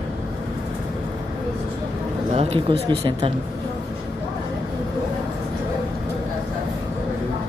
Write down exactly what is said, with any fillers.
Ela que conseguiu sentar.